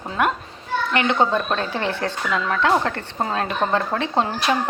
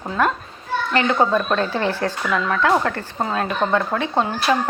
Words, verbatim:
ఎండు కొబ్బరి పొడి అయితే వేసేసుకున్నాను అనమాట. ఒక టీ స్పూన్ ఎండు కొబ్బరి పొడి, కొంచెం